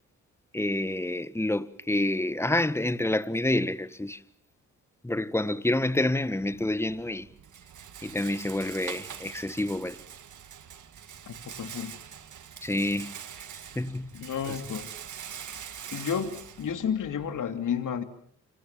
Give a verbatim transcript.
eh, lo que, ajá, entre, entre la comida y el ejercicio. Porque cuando quiero meterme, me meto de lleno y, y también se vuelve excesivo, vaya. Un poco así. Sí. No, pues, yo, yo siempre llevo la misma